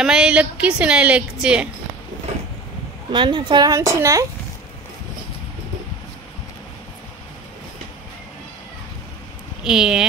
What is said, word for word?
মানে লক্ষ্মী সিনাই লেখছে মানে ফারহান সিনাই এ